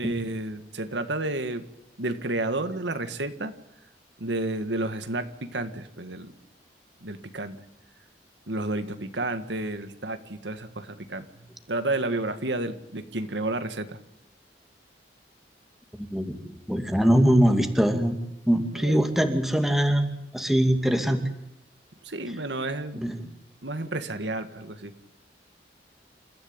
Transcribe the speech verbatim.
Eh, se trata de, del creador de la receta de, de los snacks picantes, pues del, del picante. Los Doritos picantes, el Taki, todas esas cosas picantes. Trata de la biografía del- de, quien creó la receta. Pues ah, no, no, no he visto. No. Sí, gusta, suena así interesante. Sí, bueno, es más empresarial, algo así.